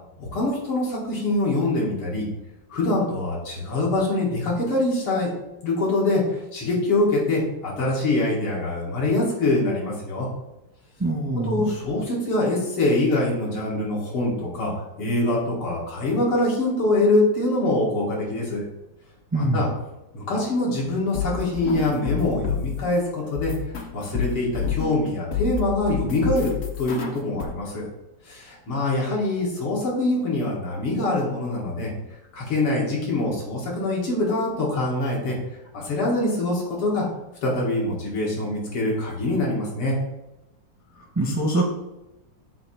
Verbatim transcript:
他の人の作品を読んでみたり、普段とは違う場所に出かけたりしたることで刺激を受けて新しいアイデアが生まれやすくなりますよ。うあと、ん。小説やエッセイ以外のジャンルの本とか映画とか会話からヒントを得るっていうのも効果的です。また、うん。昔の自分の作品やメモを読み返すことで忘れていた興味やテーマが蘇るということもあります。まあ、やはり創作意欲には波があるものなので、書けない時期も創作の一部だと考えて焦らずに過ごすことが再びモチベーションを見つける鍵になりますね。創作